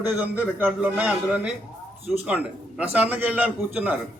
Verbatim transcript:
Footage ఉంది, రికార్డులు ఉన్నాయి, అందులోని చూసుకోండి. ప్రశాంతంగా వెళ్ళాలి కూర్చున్నారు.